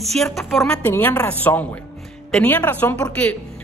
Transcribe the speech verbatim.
cierta forma tenían razón, güey. Tenían razón porque